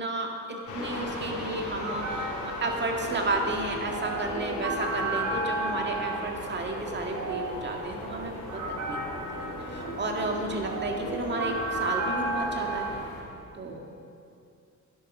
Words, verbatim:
ना इतनी उसके लिए हम एफ़र्ट्स लगाते हैं, ऐसा कर लें वैसा कर लें, तो जब हमारे एफ़र्ट्स सारे के सारे फेल हो जाते हैं तो हमें बहुत तकलीफ होती है और मुझे लगता है कि फिर हमारा एक साल भी बर्बाद जाता है।